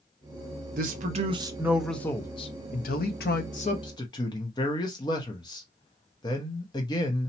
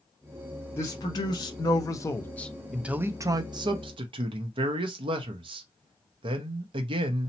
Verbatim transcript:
This produced no result until he tried substituting various letters. Then, again,